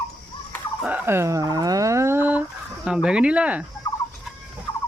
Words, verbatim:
ভেঙে নিলা?